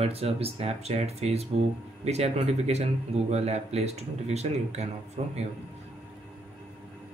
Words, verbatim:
WhatsApp, Snapchat, Facebook, which app notification, Google App Play Store notification you can off from here.